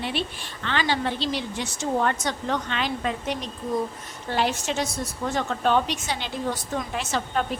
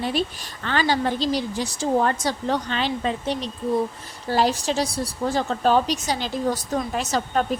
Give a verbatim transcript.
అనేది ఆ నెంబర్కి మీరు జస్ట్ వాట్సాప్లో హాయ్ అని పెడితే మీకు లైవ్ స్టేటస్ చూసుకోవచ్చు. ఒక టాపిక్స్ అనేటివి వస్తూ ఉంటాయి, సబ్ టాపిక్స్